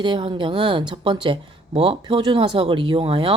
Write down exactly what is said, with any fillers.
환경은 첫 번째, 뭐 표준 화석을 이용하여